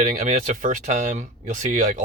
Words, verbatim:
I mean, it's the first time you'll see like